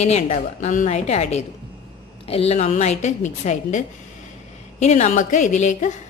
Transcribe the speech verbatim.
ഇങ്ങനെ ഉണ്ടാവുക. നന്നായിട്ട് ആഡ് ചെയ്തു. എല്ലാം നന്നായിട്ട് മിക്സ് ആയിട്ടുണ്ട്. ഇനി നമുക്ക് ഇതിലേക്ക്